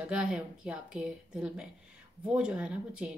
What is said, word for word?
जगह है उनकी आपके दिल में, वो जो है ना वो चेंज